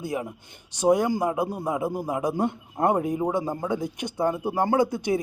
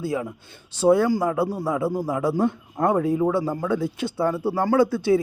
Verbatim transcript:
ാണ് സ്വയം നടന്ന് നടന്ന് നടന്ന് ആ വഴിയിലൂടെ നമ്മുടെ ലക്ഷ്യസ്ഥാനത്ത് നമ്മൾ എത്തിച്ചേരും.